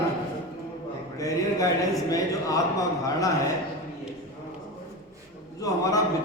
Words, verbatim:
career guidance में जो आत्म अवधारणा है, जो हमारा